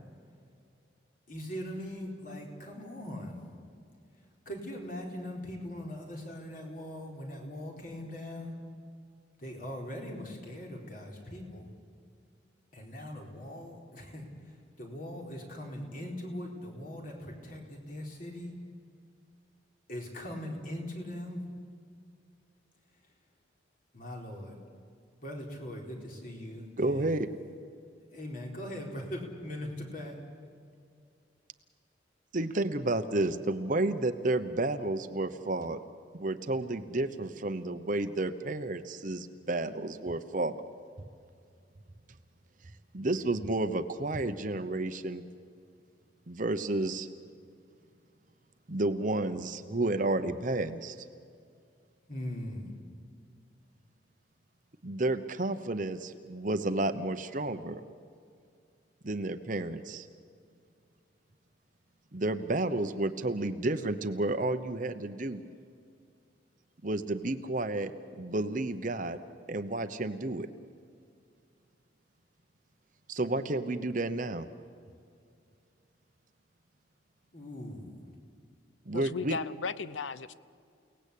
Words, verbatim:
You see what I mean? Like, come on. Could you imagine them people on the other side of that wall, when that wall came down? They already were scared of God's people. And now the wall, the wall is coming into it. The wall that protected their city is coming into them. My Lord. Brother Troy, good to see you. Go ahead. Amen. Go ahead, Brother Minister Pat. See, think about this. The way that their battles were fought were totally different from the way their parents' battles were fought. This was more of a quiet generation versus the ones who had already passed. Mm. Their confidence was a lot more stronger than their parents. Their battles were totally different to where all you had to do was to be quiet, believe God, and watch him do it. So why can't we do that now? Because we, we got to recognize it.